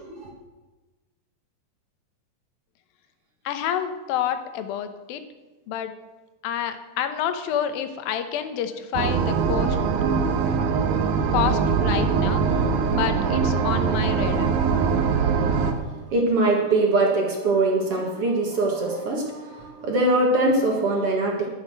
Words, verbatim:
I have thought about it, but I, I'm not sure if I can justify the cost cost right now, but it's on my radar. It might be worth exploring some free resources first. There are tons of online articles